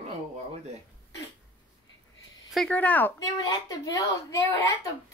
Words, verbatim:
Oh, why would they? Figure it out. They would have to build. They would have to